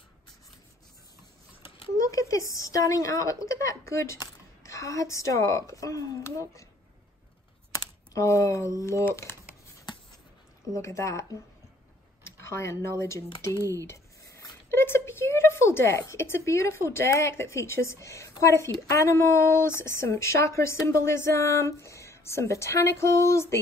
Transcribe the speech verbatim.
Look at this stunning artwork. Look at that good cardstock. Oh, look. Oh, look. Look at that. Higher knowledge indeed. But it's a beautiful deck. It's a beautiful deck that features quite a few animals, some chakra symbolism, some botanicals, the